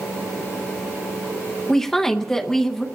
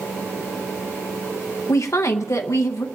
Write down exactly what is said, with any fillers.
we find that we have